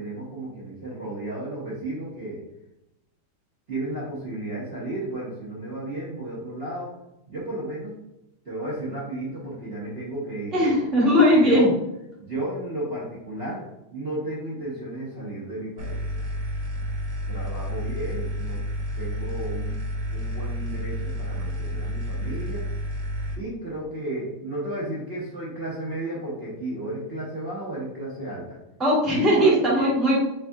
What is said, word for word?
tenemos, como quien dice, rodeado de los vecinos que tienen la posibilidad de salir. Bueno, si no me va bien, voy a otro lado. Yo por lo menos, te lo voy a decir rapidito porque ya me tengo que ir. Muy bien. Yo, yo en lo particular no tengo intenciones de salir de mi país. Trabajo bien, no tengo un, un buen ingreso para mantener a mi familia. Y creo que, no te voy a decir que soy clase media porque aquí o eres clase baja o eres clase alta. Ok, está muy, muy